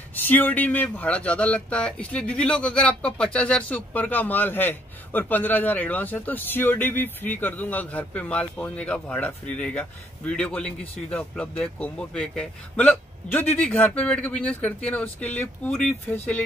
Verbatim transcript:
COD में भाड़ा ज्यादा लगता है, इसलिए दीदी लोग अगर आपका पचास हजार से ऊपर का माल है और पंद्रह हजार एडवांस है तो सीओडी भी फ्री कर दूंगा, घर पे माल पहुंचने का भाड़ा फ्री रहेगा, वीडियो कॉलिंग की सुविधा उपलब्ध है, कॉम्बो पैक है। मतलब जो दीदी घर पे बैठ के बिजनेस करती है ना उसके लिए पूरी फैसिलिटी